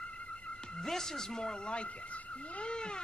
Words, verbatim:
This is more like it. Yeah.